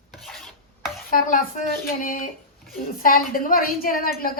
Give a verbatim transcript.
സർലാസ് ഞാൻ സാലഡ് എന്ന് പറയും ചില നാട്ടിലൊക്കെ.